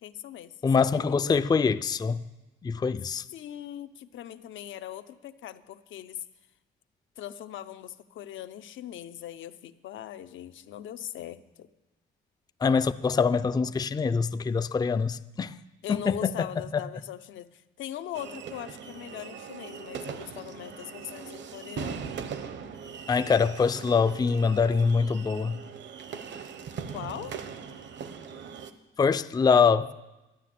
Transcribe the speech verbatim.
Quem são O esses? máximo que eu gostei foi EXO. E foi isso. Sim, que pra mim também era outro pecado, porque eles transformavam música coreana em chinesa. E eu fico, ai, gente, não deu certo. Ai, mas eu gostava mais das músicas chinesas do que das coreanas. Eu não gostava das- da versão chinesa. Tem uma ou outra que eu acho que é melhor em chinês, mas eu gostava mais das versões em coreano. Ai, cara, First Love em mandarim muito boa. Qual? First Love.